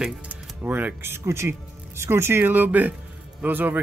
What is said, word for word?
We're gonna scoochy, scoochy a little bit. Those over